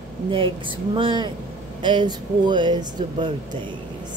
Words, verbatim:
next month as far as the birthdays.